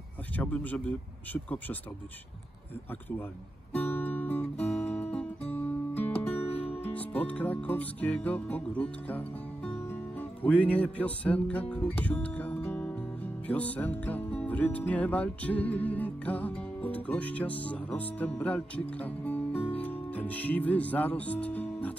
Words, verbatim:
a chciałbym, żeby szybko przestał być aktualny. Spod krakowskiego ogródka płynie piosenka króciutka, piosenka w rytmie walczyka, od gościa z zarostem bralczyka. Ten siwy zarost nad